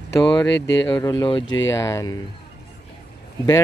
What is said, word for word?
Torre de Orologio yan.